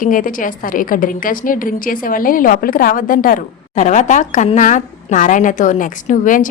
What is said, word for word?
King అయితే చేస్తారు. ఇక డ్రింకర్స్ ని డ్రింక్ చేసే వాళ్ళని లోపలికి రావద్దంటారు. తర్వాత కన్నా నారాయణతో నెక్స్ట్ నువ్వేం